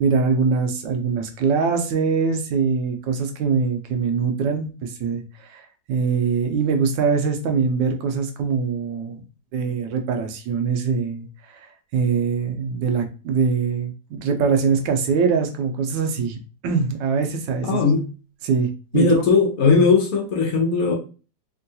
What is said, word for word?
mirar algunas, algunas clases, eh, cosas que me, que me nutran, pues, eh, eh, y me gusta a veces también ver cosas como de reparaciones, eh, eh, de, la, de reparaciones caseras, como cosas así. A veces, a veces, Ah, sí. ¿Y mira tú? tú, a mí me gusta, por ejemplo.